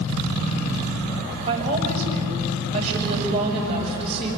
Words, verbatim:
I always knew I should live long enough to see